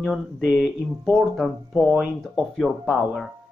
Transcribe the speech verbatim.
the important point of your power.